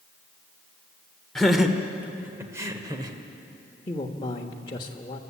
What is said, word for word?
He won't mind just for one.